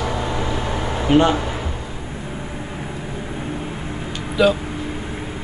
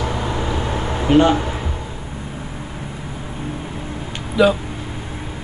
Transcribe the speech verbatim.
You're not. No.